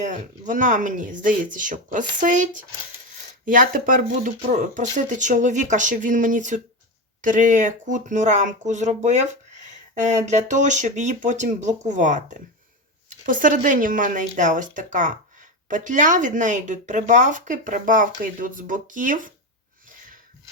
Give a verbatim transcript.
Вона мені здається, що косить. Я тепер буду просити чоловіка, щоб він мені цю трикутну рамку зробив, для того, щоб її потім блокувати. Посередині в мене йде ось така петля, від неї йдуть прибавки, прибавки йдуть з боків.